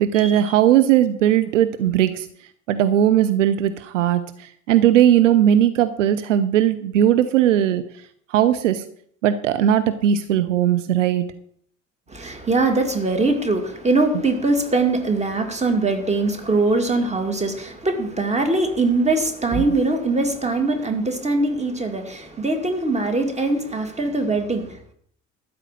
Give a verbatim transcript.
because a house is built with bricks, but a home is built with hearts. And today, you know, many couples have built beautiful houses, but uh, not a peaceful homes, right? Yeah, that's very true. You know, people spend lakhs on weddings, crores on houses, but barely invest time, you know, invest time in understanding each other. They think marriage ends after the wedding.